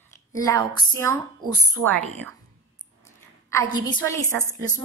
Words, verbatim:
la opción Usuario. Allí visualizas los